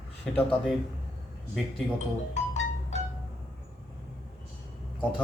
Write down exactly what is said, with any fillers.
সেটা তাদের ব্যক্তিগত কথা।